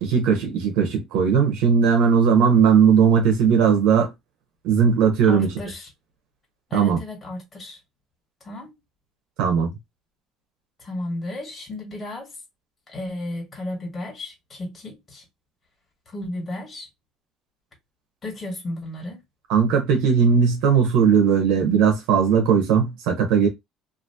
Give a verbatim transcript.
İki kaşık iki kaşık koydum. Şimdi hemen o zaman ben bu domatesi biraz daha zınklatıyorum içine. Arttır. Tamam. Evet evet arttır. Tamam. Tamam. Tamamdır. Şimdi biraz e, karabiber, kekik, pul biber döküyorsun bunları. Kanka peki Hindistan usulü böyle biraz fazla koysam sakata git.